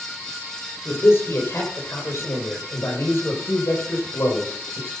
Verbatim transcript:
With this he attacked the copper cylinder, and by means of a few dexterous blows,